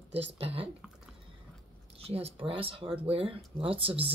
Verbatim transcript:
this bag. She has brass hardware, lots of